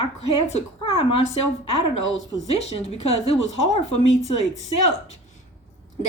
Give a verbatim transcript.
I had to cry myself out of those positions because it was hard for me to accept